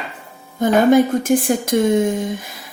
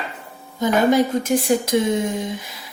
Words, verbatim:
Voilà, bah écoutez, cette, euh,